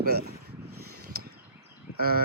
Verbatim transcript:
But uh